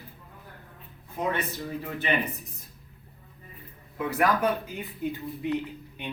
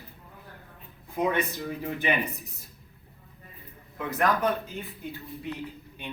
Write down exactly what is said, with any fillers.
for a steroidogenesis. For example, if it would be in